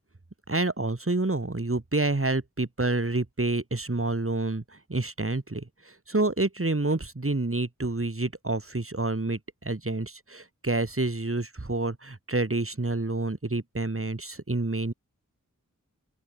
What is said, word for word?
And also, you know, UPI help people repay a small loan instantly, so it removes the need to visit office or meet agents. Cash is used for traditional loan repayments in many.